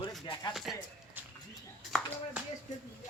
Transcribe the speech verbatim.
দেখাচ্ছে